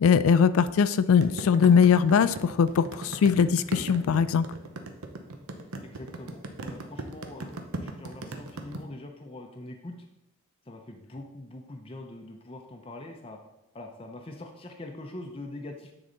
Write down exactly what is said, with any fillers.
et, et repartir sur de, sur de meilleures bases pour, pour poursuivre la discussion, par exemple. Exactement. Franchement, je te remercie infiniment déjà pour ton écoute. Ça m'a fait beaucoup, beaucoup de bien de, de pouvoir t'en parler. Ça, voilà, ça m'a fait sortir quelque chose de négatif